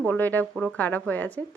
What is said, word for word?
বললো এটা পুরো খারাপ হয়ে আছে।